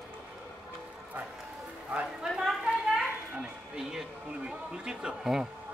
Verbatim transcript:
আয় আয় ওই মারটা দে আনে এই ফুলবি ফুলছিস তো হুম